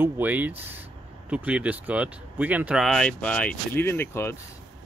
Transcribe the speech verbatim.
Two ways to clear this code. We can try by deleting the codes